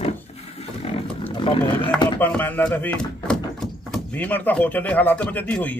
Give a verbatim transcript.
ਆਪਾਂ ਬੋਲਦੇ ਹਾਂ ਆਪਾਂ ਨੂੰ ਮੈਨੂੰ ਲੱਗਦਾ ਵੀ ਵੀਹ ਮਿੰਟ ਤਾਂ ਹੋ ਚੱਲੇ, ਹਾਲਾਤ ਵਿੱਚ ਅੱਧੀ ਹੋਈ